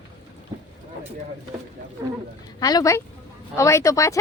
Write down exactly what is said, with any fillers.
હાલો ભાઈ, અવાય તો પાછા